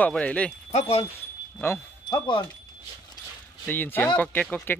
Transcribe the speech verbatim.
ไปไหนเลยพักก่อนเอาพักก่อนได้ยินเสียงก็แก๊กก็แก๊ก